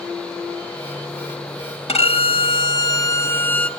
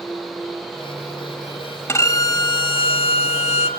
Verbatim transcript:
(no speech)